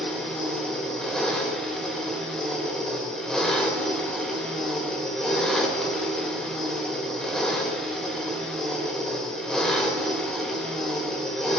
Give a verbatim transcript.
(no speech)